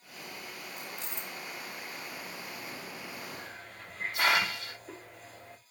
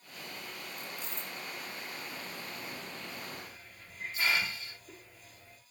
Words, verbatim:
(no speech)